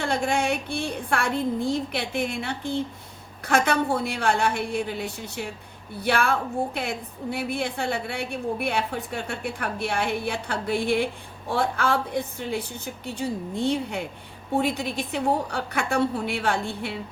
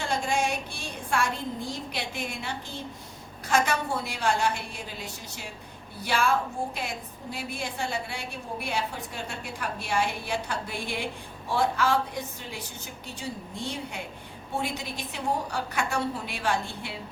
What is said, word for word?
लग रहा है कि सारी नींव कहते हैं ना कि ख़त्म होने वाला है ये रिलेशनशिप, या वो कह उन्हें भी ऐसा लग रहा है कि वो भी एफर्ट्स कर करके थक गया है या थक गई है, और अब इस रिलेशनशिप की जो नींव है पूरी तरीके से वो ख़त्म होने वाली है।